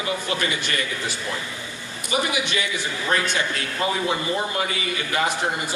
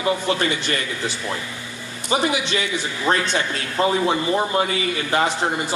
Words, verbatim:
About flipping a jig at this point. Flipping a jig is a great technique, probably won more money in bass tournaments